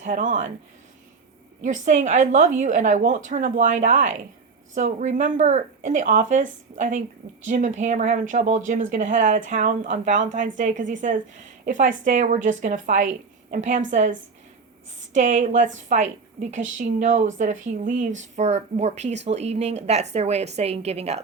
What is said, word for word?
head on. You're saying, I love you and I won't turn a blind eye. So remember in The Office, I think Jim and Pam are having trouble. Jim is going to head out of town on Valentine's Day because he says, if I stay, we're just going to fight. And Pam says, stay, let's fight. Because she knows that if he leaves for a more peaceful evening, that's their way of saying giving up.